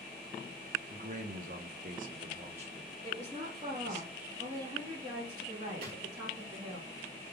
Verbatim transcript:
The granny was on the face of the wall street. It was not far off, only a hundred yards to the right, at the top of the hill.